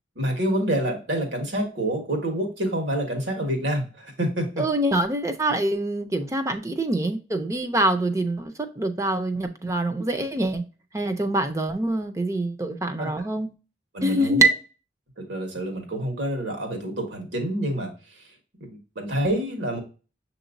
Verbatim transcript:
Mà cái vấn đề là đây là cảnh sát của của Trung Quốc chứ không phải là cảnh sát ở Việt Nam. Ừ, nhỉ, thế tại sao lại kiểm tra bạn kỹ thế nhỉ? Tưởng đi vào rồi thì nó xuất được vào rồi nhập vào nó cũng dễ thế nhỉ? Hay là trông bạn giống, ơ, cái gì tội phạm nào đó không? Mình mình hổng biết, thực ra thực sự là mình cũng hông có rõ về thủ tục hành chính, nhưng mà, ừm, mình thấy là